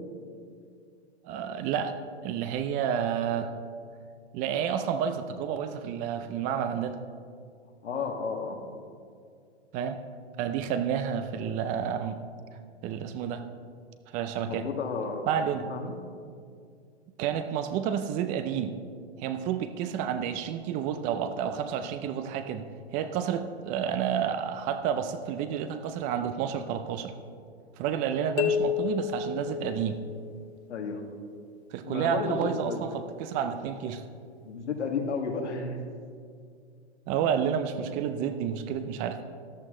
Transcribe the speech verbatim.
آه لا، اللي هي لا، هي اصلا بايظه، التجربه بايظه في ال- في المعمل عندنا. اه اه اه. فاهم؟ فدي خدناها في ال في ال- اسمه ده، في الشبكات. مظبوطة. ما علينا. فعلا. كانت مظبوطه بس زيت قديم. هي المفروض بتتكسر عند عشرين كيلو فولت او اكتر، او خمسة وعشرين كيلو فولت حاجه كده. هي اتكسرت، آه، انا حتى بصيت في الفيديو لقيتها اتكسرت عند اتناشر تلتاشر. فالراجل قال لنا ده مش منطقي، بس عشان ده زيت قديم. ايوه. في الكليه ما عندنا برضه بايظه اصلا، فبتتكسر عند اتنين كيلو. زيت قديم قوي بقى. هو قال لنا مش مشكله زيت، دي مشكله مش عارف